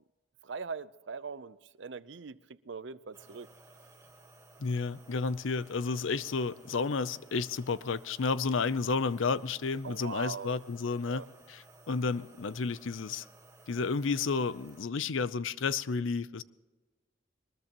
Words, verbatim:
Freiheit, Freiraum und Energie kriegt man auf jeden Fall zurück. Ja, garantiert. Also, ist echt so Sauna ist echt super praktisch, ne? Habe so 'ne eigene Sauna im Garten stehen Oh, mit so 'nem wow. Eisbad und so, ne? Und dann natürlich dieses dieser irgendwie ist so so richtiger so 'n Stress-Relief ist